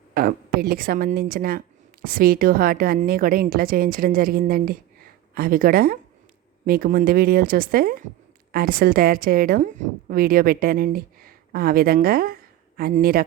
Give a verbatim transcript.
పెళ్ళికి సంబంధించిన sweet hot అన్నీ కూడా ఇంట్లో చేయించడం జరిగిందండి. అవి కూడా మీకు ముందు వీడియోలు చూస్తే అరిసెలు తయారు చేయడం వీడియో పెట్టానండి. ఆ విధంగా అన్ని రకాల